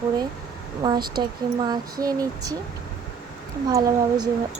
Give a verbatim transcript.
করে মাছটাকে মাখিয়ে নিচ্ছি ভালোভাবে, যেভাবে